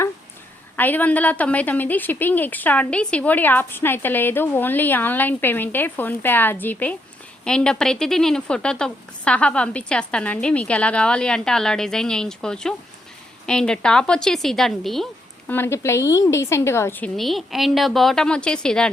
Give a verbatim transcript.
ఐదు వందల తొంభై తొమ్మిది షిప్పింగ్ ఎక్స్ట్రా అండి. సివోడి ఆప్షన్ అయితే లేదు, ఓన్లీ ఆన్లైన్ పేమెంటే, ఫోన్పే ఆ జీపే. అండ్ ప్రతిదీ నేను ఫోటోతో సహా పంపించేస్తానండి, మీకు ఎలా కావాలి అంటే అలా డిజైన్ చేయించుకోవచ్చు. అండ్ టాప్ వచ్చేసి ఇదండి, మనకి ప్లెయిన్ డీసెంట్గా వచ్చింది. అండ్ బాటమ్ వచ్చేసి ఇదండి.